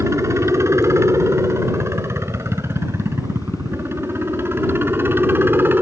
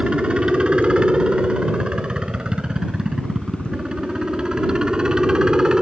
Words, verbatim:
(no speech)